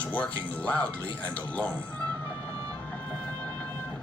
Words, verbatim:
working loudly and alone.